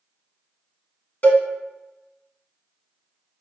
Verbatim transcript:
(no speech)